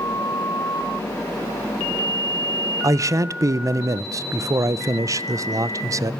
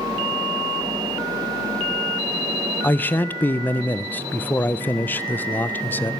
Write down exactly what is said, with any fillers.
"I shan't be many minutes before I finish this lot," he said.